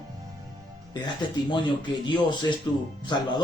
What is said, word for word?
Le das testimonio que Dios es tu Salvador.